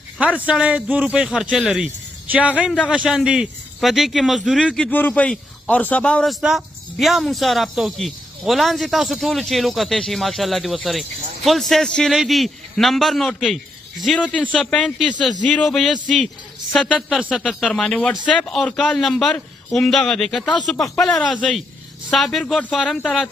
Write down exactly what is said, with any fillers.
هر سړی دو روپۍ خرچه لري چې هغه هم دغه شان دي په دې کې مزدوري کې دوه روپۍ او سبا ورځ ته بیا موږ سره رابطه وکړي. غلان چې تاسو ټولو چیلو کتی شئ ماشاءالله دې ورسره فل سایز چیلې دي. نمبر نوٹ کړئ زیرو تین سو پینتیس زیرو بیاسی ستتر ستتر باندې واٹس ایپ اور کال نمبر عمدغه دی. که تاسو په خپله راځئ صابر ګوډ فارم ته